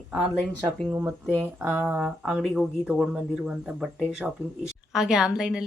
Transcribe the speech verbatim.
Online shopping ಮತ್ತು ಅಂಗಡಿಗೆ ಹೋಗಿ ತೊಗೊಂಡು ಬಂದಿರುವಂಥ ಬಟ್ಟೆ ಶಾಪಿಂಗ್ ಇಷ್ಟ. ಹಾಗೆ ಆನ್ಲೈನಲ್ಲಿ